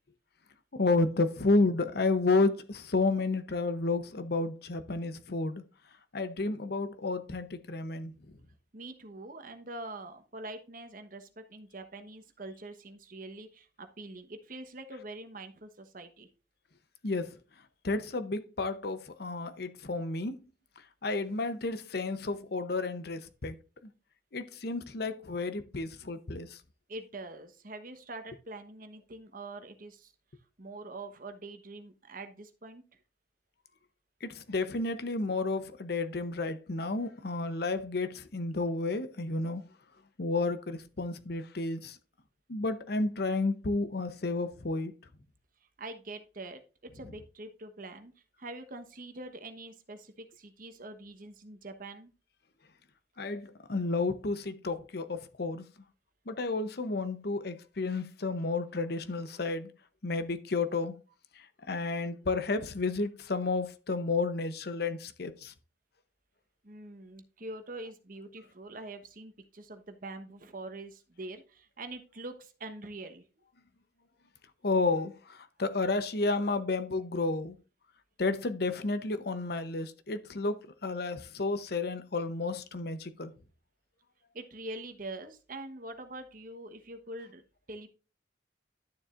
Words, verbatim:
Oh, the food. I watch so many travel vlogs about Japanese food. I dream about authentic ramen. Me too, and the politeness and respect in Japanese culture seems really appealing. It feels like a very mindful society. Yes, that's a big part of uh, it for me. I admire their sense of order and respect. It seems like very peaceful place. It does. Have you started planning anything, or it is more of a daydream at this point? It's definitely more of a daydream right now. Uh, life gets in the way, you know, work responsibilities. But I'm trying to uh, save up for it. I get that. It's a big trip to plan. Have you considered any specific cities or regions in Japan? I'd love to see Tokyo, of course, but I also want to experience the more traditional side, maybe Kyoto, and perhaps visit some of the more natural landscapes. Mm, Kyoto is beautiful. I have seen pictures of the bamboo forest there and it looks unreal. Oh, the Arashiyama Bamboo Grove. That's definitely on my list. It looks like so serene, almost magical. It really does. And what about you? If you could teleport